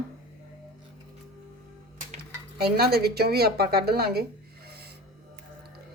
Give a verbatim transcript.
ਇਹਨਾਂ ਦੇ ਵਿੱਚੋਂ ਵੀ ਆਪਾਂ ਕੱਢ ਲਾਂਗੇ।